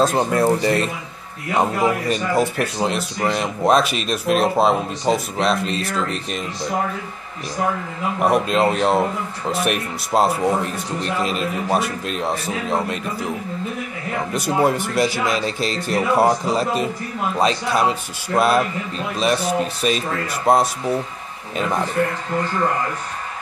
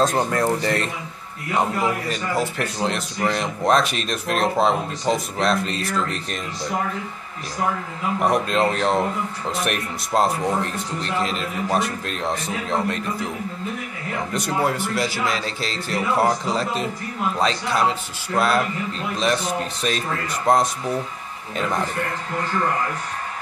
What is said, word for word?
That's Memorial Day. I'm going to go ahead and post pictures on Instagram. Well, actually, this video probably will be posted after the Easter weekend, but yeah. I hope that all y'all are safe and responsible over Easter weekend. If you're watching the video, I assume y'all made it through. Um, this is your boy, Mister Veggie Man, aka T L Card Collective. Like, comment, subscribe. Be blessed, be safe, be responsible, and I'm out of here.